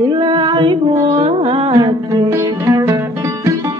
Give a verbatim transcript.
lại qua thuyền